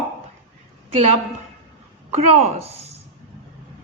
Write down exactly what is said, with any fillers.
club, cross.